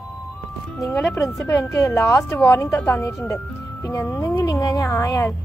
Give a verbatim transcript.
നിങ്ങളുടെ പ്രിൻസിപ്പൽ എനിക്ക് last warning തന്നിട്ടുണ്ട്. പിന്നെ എന്തെങ്കിലും ഇങ്ങനെ ആയാൽ